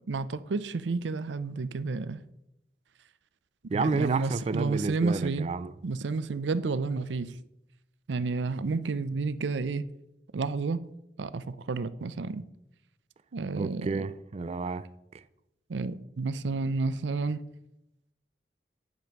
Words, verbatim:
ما اعتقدش فيه كده حد كده. يا عم يعني مين احسن ممثل فنان ممثلين بالنسبه لك يا مصريين عم؟ ممثلين مصريين بجد والله ما فيش. يعني ممكن اديني كده ايه لحظة افكر لك مثلا. اوكي، آه انا معاك. آه مثلا مثلا